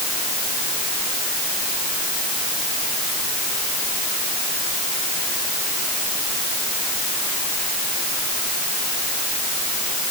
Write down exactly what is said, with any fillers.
(no speech)